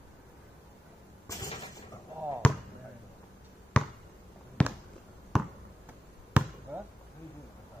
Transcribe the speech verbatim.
Oh, right. Huh?